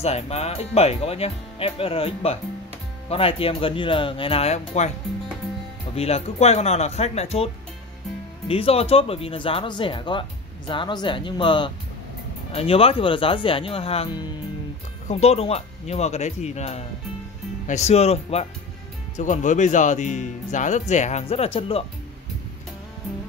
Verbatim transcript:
Giải mã X bảy các bạn nhé, F R X bảy. Con này thì em gần như là ngày nào em cũng quay, bởi vì là cứ quay con nào là khách lại chốt. Lý do chốt bởi vì là giá nó rẻ các bạn, giá nó rẻ nhưng mà à, nhiều bác thì bảo là giá rẻ nhưng mà hàng không tốt đúng không ạ? Nhưng mà cái đấy thì là ngày xưa thôi các bạn, chứ còn với bây giờ thì giá rất rẻ, hàng rất là chất lượng.